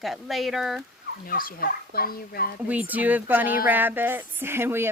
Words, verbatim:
at later. Notice you have bunny rabbits. We do have bunny ducks. rabbits, and we have